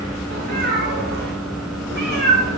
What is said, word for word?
(no speech)